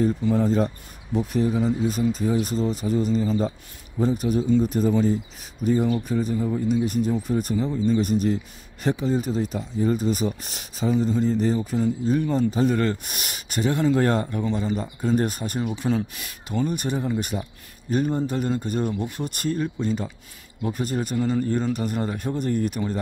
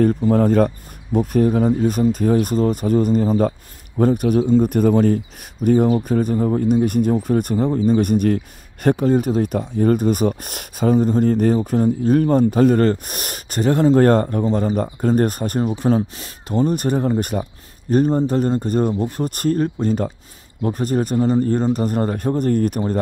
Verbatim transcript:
일 뿐만 아니라 목표에 관한 일상 대화에서도 자주 등장한다. 워낙 자주 언급되다 보니 우리가 목표를 정하고 있는 것인지 목표를 정하고 있는 것인지 헷갈릴 때도 있다. 예를 들어서 사람들은 흔히 내 목표는 일만 달러를 절약하는 거야 라고 말한다. 그런데 사실 목표는 돈을 절약하는 것이다. 일만 달러는 그저 목표치일 뿐이다. 목표치를 정하는 이유는 단순하다. 효과적이기 때문이다.